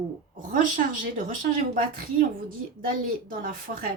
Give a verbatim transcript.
recharger, de recharger vos batteries. On vous dit d'aller dans la forêt